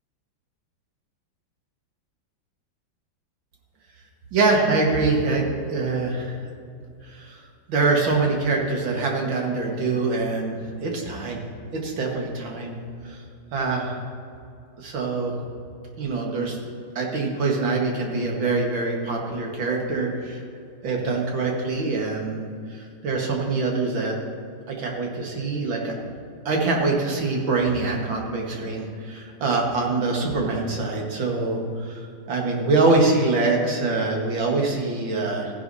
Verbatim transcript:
Yeah, I agree. I, uh, there are so many characters that haven't gotten their due, and it's time. It's definitely time. Uh, so you know, there's. I think Poison Ivy can be a very, very popular character if done correctly, and there are so many others that I can't wait to see. Like I, I can't wait to see Brainiac on the big screen, uh, on the Superman side. So I mean, we always see Lex. Uh, we always see. Uh,